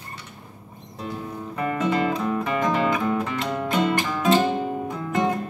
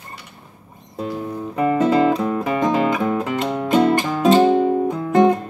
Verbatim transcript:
(no speech)